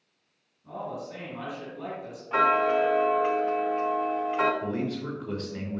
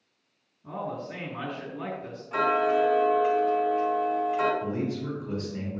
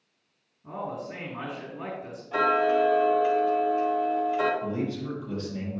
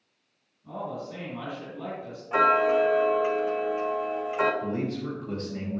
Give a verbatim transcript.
Oh, the same. I should like this. Leaves were glistening